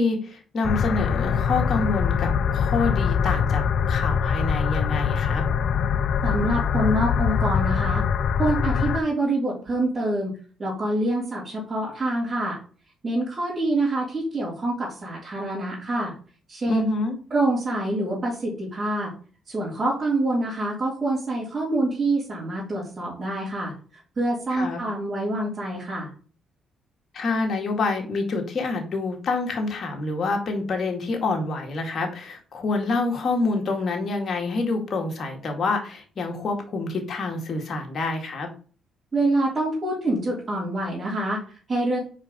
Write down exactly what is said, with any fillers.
ที่นำเสนอข้อกังวลกับข้อดีต่างจากข่าวภายในยังไงครับสำหรับคนนอกองค์กรนะคะควรอธิบายบริบทเพิ่มเติมแล้วก็เลี่ยงศัพท์เฉพาะทางค่ะเน้นข้อดีนะคะที่เกี่ยวข้องกับสาธารณะค่ะเช่นอือฮึโปร่งใสหรือว่าประสิทธิภาพส่วนข้อกังวลนะคะก็ควรใส่ข้อมูลที่สามารถตรวจสอบได้ค่ะเพื่อสร้างความครับไว้วางใจค่ะ ถ้านโยบายมีจุดที่อาจดูตั้งคำถามหรือว่าเป็นประเด็นที่อ่อนไหวล่ะครับควรเล่าข้อมูลตรงนั้นยังไงให้ดูโปร่งใสแต่ว่ายังควบคุมทิศทางสื่อสารได้ครับเวลาต้องพูดถึงจุดอ่อนไหวนะคะให้เลือก